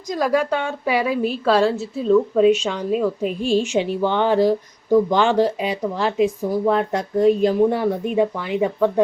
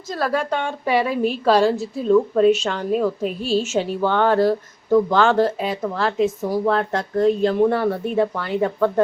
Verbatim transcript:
ਚ ਲਗਾਤਾਰ ਪੈ ਰਹੇ ਮੀਂਹ ਕਾਰਨ ਜਿੱਥੇ ਲੋਕ ਪਰੇਸ਼ਾਨ ਨੇ ਉੱਥੇ ਹੀ ਸ਼ਨੀਵਾਰ ਤੋਂ ਬਾਅਦ ਐਤਵਾਰ ਤੇ ਸੋਮਵਾਰ ਤੱਕ ਯਮੁਨਾ ਨਦੀ ਦਾ ਪਾਣੀ ਦਾ ਪੱਧਰ